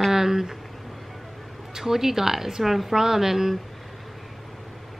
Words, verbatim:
um, told you guys where I'm from, and